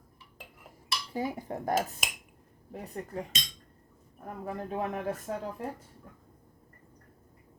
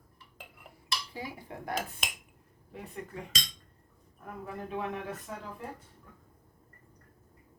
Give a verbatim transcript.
Okay, so that's basically what I'm going to do another set of it.